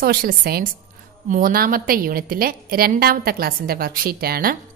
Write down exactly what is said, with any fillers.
social science മൂന്നാമത്തെ യൂണിറ്റിലെ രണ്ടാമത്തെ ക്ലാസ്സിൻ്റെ വർക്ക്ഷീറ്റാണ്